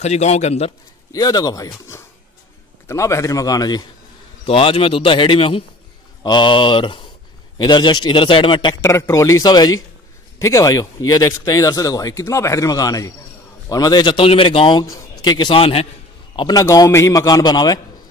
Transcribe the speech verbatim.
जी गांव के अंदर। ये देखो भाई कितना बेहतरीन मकान है जी। तो आज मैं दुद्धा हेड़ी में हूँ और इधर जस्ट इधर साइड में ट्रैक्टर ट्रॉली सब है जी। ठीक है भाइयों, ये देख सकते हैं इधर से, देखो भाई कितना बेहतरीन मकान है जी। और मैं तो ये चाहता हूँ जो मेरे गाँव के किसान हैं अपना गाँव में ही मकान बनावे